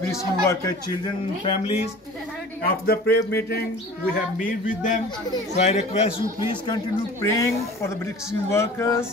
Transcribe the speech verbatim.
Recently work at children and families. After the prayer meeting, we have meet with them. So I request you please continue praying for the British workers.